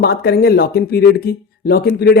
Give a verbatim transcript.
बात करेंगे lock in period की। Lock in period